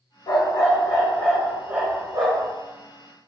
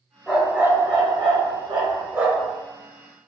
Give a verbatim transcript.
(no speech)